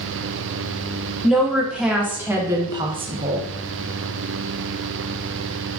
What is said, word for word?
No repast had been possible.